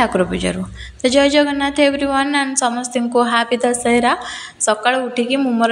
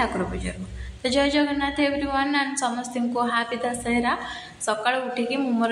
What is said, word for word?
ठाकुर पूजार तो जय Jagannath everyone and समस्त को हैप्पी दशहरा। सकाळू उठिकी मु मोर